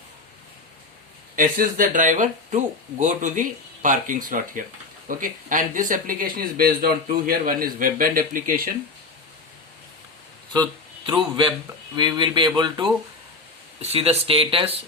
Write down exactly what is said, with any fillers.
assist the driver to go to the parking slot here. Okay, and this application is based on two here. One is web-end application. So through web we will be able to see the status,